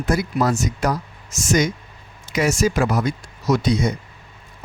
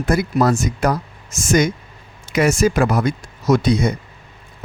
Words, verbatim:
आंतरिक मानसिकता से कैसे प्रभावित होती है।